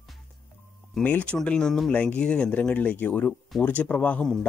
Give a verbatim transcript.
മേൽചുണ്ടിൽ നിന്നും ലൈംഗിക കേന്ദ്രങ്ങളിലേക്ക് ഒരു ഊർജ്ജപ്രവാഹം ഉണ്ടാകും.